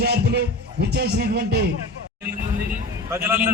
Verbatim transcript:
విద్యార్థులు విచ్చేసినటువంటి